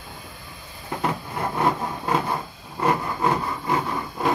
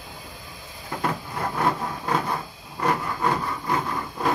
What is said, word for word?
(no speech)